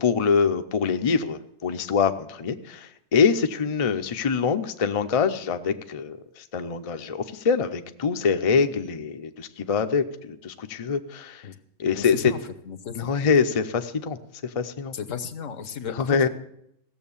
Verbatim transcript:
pour le, pour les livres, pour l'histoire en premier. Et c'est une, c'est une langue, c'est un langage avec, euh, c'est un langage officiel avec tous ses règles et tout ce qui va avec, tout, tout ce que tu veux. Et Mais c'est c'est, ça, en c'est, fait. Mais c'est ça. ouais, c'est fascinant, c'est fascinant. C'est fascinant. Aussi, le, en fait, Ouais,